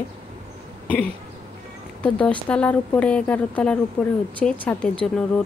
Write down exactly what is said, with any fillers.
তো দশ তলার উপরে এগারো তলার উপরে হচ্ছে ছাদের জন্য রোড